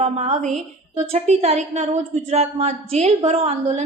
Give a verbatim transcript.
આવે તો છઠ્ઠી તારીખના રોજ ગુજરાતમાં જેલ ભરો આંદોલન